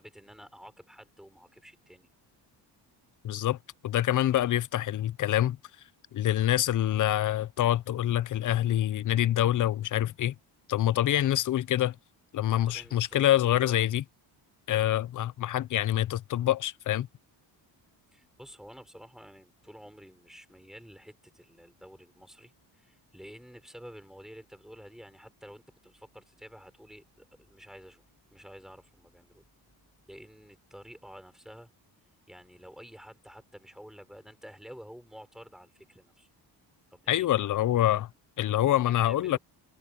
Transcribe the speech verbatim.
حبيت ان انا اعاقب حد وما اعاقبش التاني. بالظبط، وده كمان بقى بيفتح الكلام للناس اللي تقعد تقول لك الأهلي نادي الدولة ومش عارف إيه. طب ما طبيعي الناس تقول كده لما مش طبيعي الناس تقول مشكلة كده صغيرة زي اه. دي. آه ما ما حد يعني ما تتطبقش، فاهم؟ بص هو انا بصراحه يعني طول عمري مش ميال لحته ال- الدوري المصري، لان بسبب المواضيع اللي انت بتقولها دي، يعني حتى لو انت كنت بتفكر تتابع هتقول ايه، مش عايز اشوف، مش عايز اعرف هما بيعملوا ايه، لان الطريقه نفسها، يعني لو اي حد حتى مش هقول لك بقى ده انت اهلاوي اهو معترض على الفكر نفسه، طب ليه أيوه، اللي ما هو اللي هو ما ما أنا هقول نتقابل؟ لك.